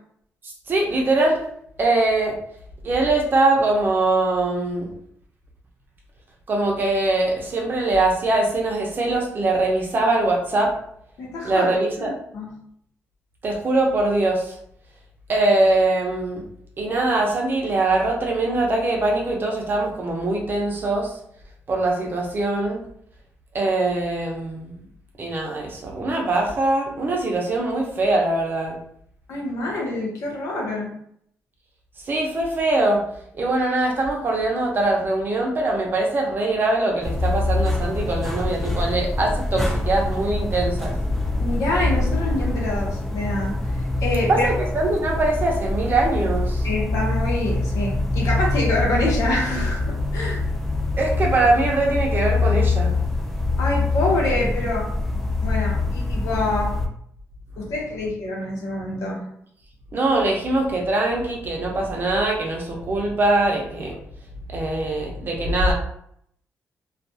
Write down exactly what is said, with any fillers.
Sí, literal. Eh, y él estaba como... Como que siempre le hacía escenas de celos, le revisaba el WhatsApp, le revisa... Te juro por Dios. Eh, y nada, a Santi le agarró tremendo ataque de pánico y todos estábamos como muy tensos por la situación. Eh, y nada, eso. Una paja, una situación muy fea, la verdad. Ay, mal, qué horror. Sí, fue feo. Y bueno, nada, estamos coordinando otra reunión, pero me parece re grave lo que le está pasando a Santi con la novia. Tipo, le hace toxicidad muy intensa. Mirá, y nosotros ni enterados, me da. Eh, Pasa pero que Santi no aparece hace mil años. sí, está muy. Sí. Y capaz tiene que ver con ella. Es que para mí re tiene que ver con ella. Ay, pobre, pero. Bueno, y tipo. ¿Ustedes qué le dijeron en ese momento? No, le dijimos que tranqui, que no pasa nada, que no es su culpa, de que, eh, de que nada.